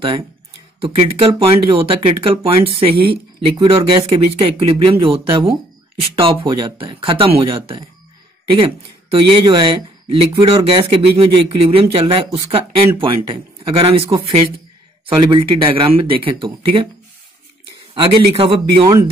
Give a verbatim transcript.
होता है। तो क्रिटिकल पॉइंट जो होता है, क्रिटिकल पॉइंट से ही लिक्विड और गैस के बीच का इक्विलिब्रियम जो होता है वो स्टॉप हो जाता है, खत्म हो जाता है। ठीक है, तो ये जो है लिक्विड और गैस के बीच में जो इक्विलिब्रियम चल रहा है उसका एंड पॉइंट है, अगर हम इसको फेज सॉल्युबिलिटी डायग्राम में देखें तो। ठीक है, आगे लिखा हुआ बियॉन्ड